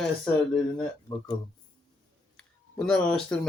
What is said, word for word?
eserlerine bakalım. Bunlar araştırma